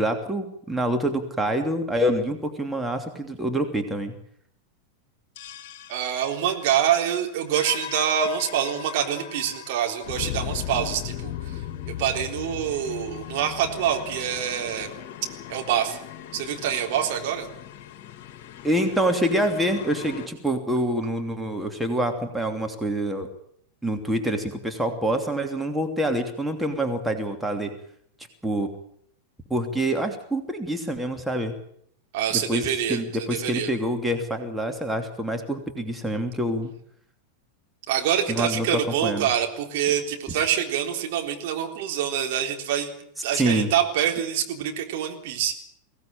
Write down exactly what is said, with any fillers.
lá pro, na luta do Kaido, aí eu li um pouquinho o mangá, só que eu dropei também. Ah, o mangá, eu, eu gosto de dar umas pausas, o mangá do One Piece, no caso, eu gosto de dar umas pausas, tipo, eu parei no, no arco atual, que é, é o Bafo. Você viu que tá em Elbaf agora? Então, eu cheguei a ver, eu cheguei, tipo, eu, no, no- eu chego a acompanhar algumas coisas no Twitter, assim, que o pessoal posta, mas eu não voltei a ler, tipo, eu não tenho mais vontade de voltar a ler, tipo, porque, eu acho que por preguiça mesmo, sabe? Ah, você Depois que deveria, ele, você depois que ele deveria. pegou o Gear cinco lá, sei lá, acho que foi mais por preguiça mesmo que eu Agora que tá não, não tô ficando bom, acompanhando. cara, porque, tipo, tá chegando finalmente na conclusão, né? A gente vai, acho que a gente Sim, tá perto de descobrir o que é que é One Piece.